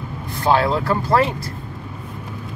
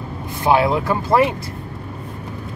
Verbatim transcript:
File a complaint.